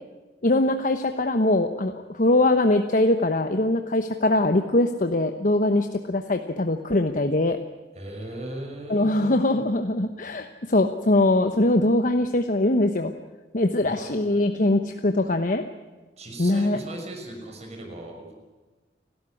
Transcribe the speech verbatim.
いろんな会社からもうあのフォロワーがめっちゃいるから、いろんな会社からリクエストで動画にしてくださいって多分来るみたいで、あの えそうそのそれを動画にしてる人がいるんですよ。珍しい建築とかね。実際のね再生数稼げれば